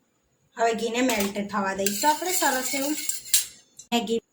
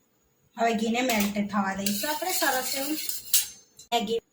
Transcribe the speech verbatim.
હવે ઘીને મેલ્ટ થવા દઈશું આપણે સરસ એવું. મેગી